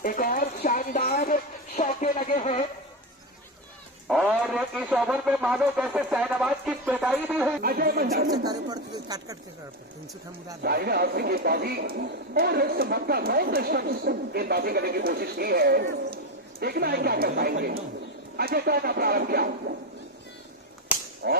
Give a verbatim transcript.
एक और शानदार शौके लगे हैं और इस ओवर में मानो जैसे शाहनवाज की पिटाई भी हुई। अजय काट काट के गेंदबाजी और समक्का गेंदबाजी करने की कोशिश की है, देखना है क्या कर पाएंगे। अजय का प्रारंभ किया